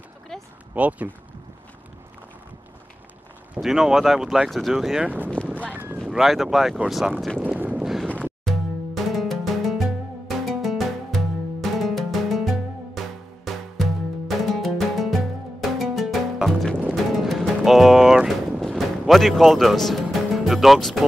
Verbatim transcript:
Look at this. Wolpkin. Do you know what I would like to do here? What? Ride a bike or something. Something. Or what do you call those? The dogs pull.